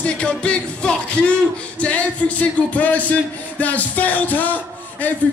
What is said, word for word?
A big fuck you to every single person that has failed her, every